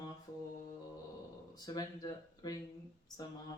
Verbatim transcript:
for surrendering some of